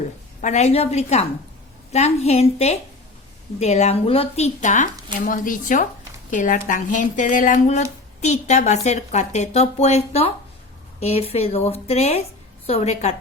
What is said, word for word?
Para ello aplicamos tangente del ángulo tita. Hemos dicho que la tangente del ángulo tita va a ser cateto opuesto F dos tres sobre cateto